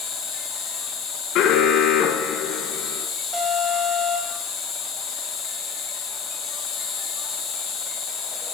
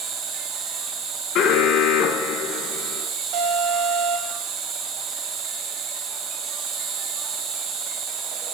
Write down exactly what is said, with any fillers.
(no speech)